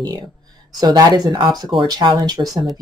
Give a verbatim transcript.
you. So that is an obstacle or challenge for some of